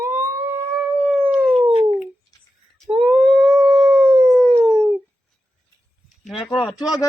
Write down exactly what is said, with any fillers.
નીકળો ચો